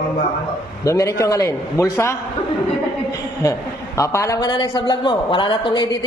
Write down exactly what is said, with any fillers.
Dumiretso ng alin? Bulsa? O, paalam ka na lang sa vlog mo. Wala na itong edit.